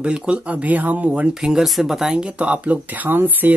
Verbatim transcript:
बिल्कुल अभी हम वन फिंगर से बताएंगे, तो आप लोग ध्यान से